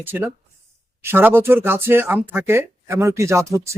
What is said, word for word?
ছিলাম। সারা বছর গাছে আম থাকে এমন একটি জাত হচ্ছে